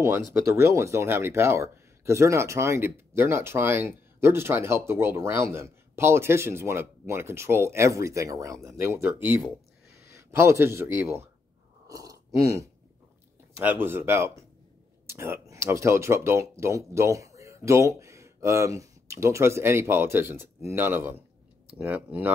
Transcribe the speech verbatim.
ones, but the real ones don't have any power because they're not trying to, they're not trying, they're just trying to help the world around them. Politicians want to want to control everything around them. They, they're evil. Politicians are evil. Mm. That was about, uh, I was telling Trump, don't, don't, don't, don't, um, don't trust any politicians. None of them. Yeah, none.